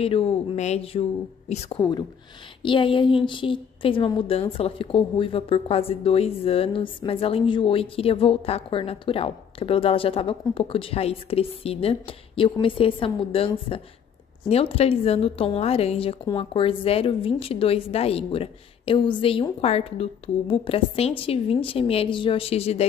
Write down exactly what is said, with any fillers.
médio, escuro. E aí a gente fez uma mudança, ela ficou ruiva por quase dois anos, mas ela enjoou e queria voltar à cor natural. O cabelo dela já estava com um pouco de raiz crescida e eu comecei essa mudança neutralizando o tom laranja com a cor zero vinte e dois da Igora. Eu usei um quarto do tubo para cento e vinte mililitros de O X de dez